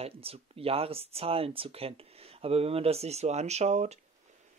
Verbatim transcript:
zu, Jahreszahlen zu kennen. Aber wenn man das sich so anschaut,